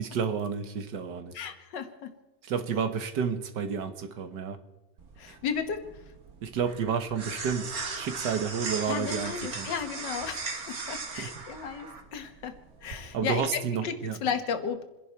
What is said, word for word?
Ich glaube auch nicht, ich glaube auch nicht. Ich glaube, die war bestimmt, bei dir anzukommen, ja. Wie bitte? Ich glaube, die war schon bestimmt. Schicksal der Hose war, bei dir anzukommen. Ja, genau. Ich weiß. Aber Ja, du ich hast die denke, die noch, kriegt jetzt ja. vielleicht der Ob